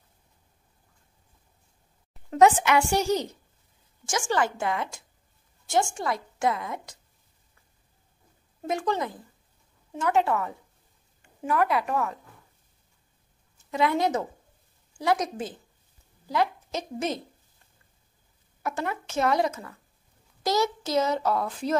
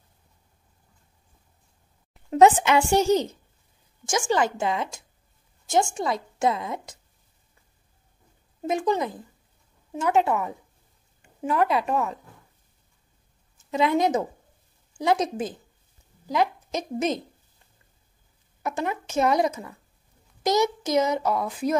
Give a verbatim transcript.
बस ऐसे ही, just like that, just like that, बिल्कुल नहीं, not at all, not at all. रहने दो, let it be, let it be. अपना ख्याल रखना, टेक केयर ऑफ योर